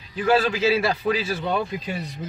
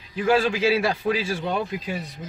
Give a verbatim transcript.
You guys will be getting that footage as well because